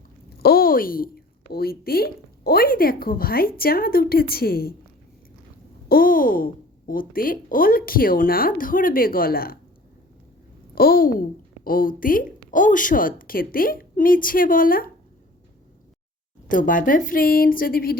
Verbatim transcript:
ওই ওইতে ওই দেখো ভাই চাঁদ উঠেছে। ও ওতে ওল খেও না ধরবে গলা। ঔ ওতে ঔষধ খেতে মিছে বলা। তো বাই বাই ফ্রেন্ডস, যদি ভিডিও